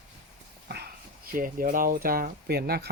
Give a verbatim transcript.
โอเคเดี๋ยวเราจะเปลี่ยนหน้า